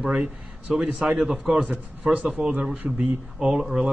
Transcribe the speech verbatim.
So we decided, of course, that first of all there should be all relevant